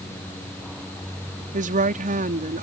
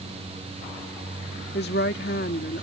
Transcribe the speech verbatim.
His right hand and